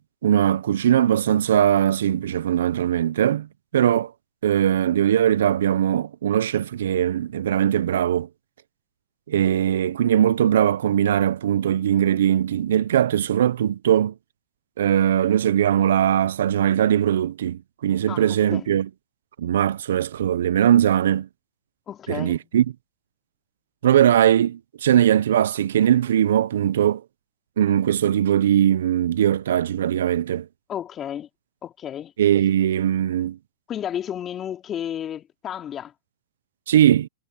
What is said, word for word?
Una cucina abbastanza semplice fondamentalmente, però eh, devo dire la verità, abbiamo uno chef che è veramente bravo e quindi è molto bravo a combinare appunto gli ingredienti nel piatto e soprattutto eh, noi seguiamo la stagionalità dei prodotti. Quindi se per Ah, ok, esempio a marzo escono le melanzane, ok. per dirti, troverai sia negli antipasti che nel primo appunto mh, questo tipo di, mh, di ortaggi praticamente. Okay, okay. E, mh, Quindi avete un menù che cambia? sì,